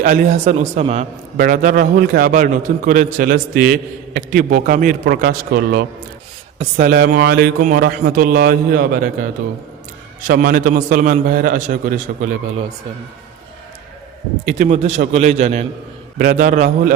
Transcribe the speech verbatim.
Ali Hasan Osama বেড়াদার রাহুলকে আবার নতুন করে চ্যালেঞ্জ দিয়ে একটি বোকামির প্রকাশ করল। আসসালামু আলাইকুম ওয়া রাহমাতুল্লাহি ওয়া বারাকাতুহু। সম্মানিত মুসলমান ভাইয়েরা, আশা করি সকলে ভালো আছেন। ইতিমধ্যে সকলেই জানেন ব্রাদার রাহুল